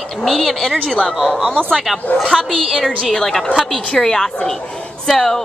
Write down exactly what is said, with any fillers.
medium energy level, almost like a puppy energy, like a puppy curiosity. So